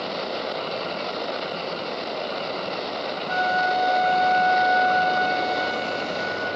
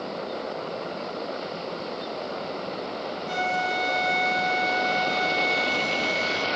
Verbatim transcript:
(no speech)